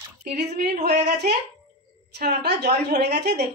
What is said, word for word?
তিরিশ মিনিট হয়ে গেছে, ছানাটা জল ঝরে গেছে। দেখুন